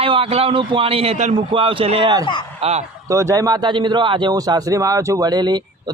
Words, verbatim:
વાકલાવનું પાણી હેતર મૂકવા આવશે લે યાર. હા તો જય માતાજી મિત્રો, આજે હું સાસરીમાં આવ્યો છું વડેલી.